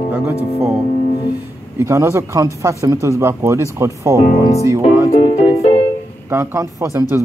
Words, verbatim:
You are going to four. You can also count five semitones backward. This is called four on C. One, two, three, four. You can count four semitones